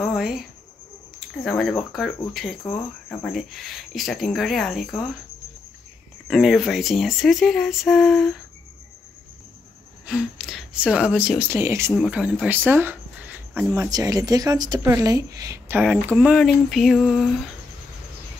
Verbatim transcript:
है आज मैले भर्खर उठेको र मैले स्टार्टिङ गरिहालेको। मेरो भाइ चाहिँ यहाँ सुतिरहेछ। सो अब चाहिँ उसलाई एकछिन उठाउनु पर्छ अनि म चाहिँ अहिले देखाउँछु तपाईहरुलाई थारानको मर्निङ भ्यू।